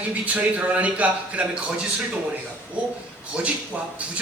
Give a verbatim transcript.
미천이 드러나니까 그 다음에 거짓을 동원해갖고 거짓과 부정